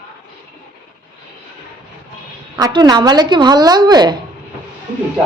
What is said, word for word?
একটু নামালে কি ভালো লাগবে?